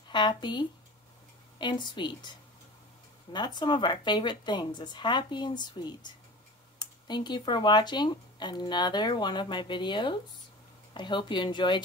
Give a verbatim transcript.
happy, and sweet. And that's some of our favorite things, is happy and sweet. Thank you for watching another one of my videos. I hope you enjoyed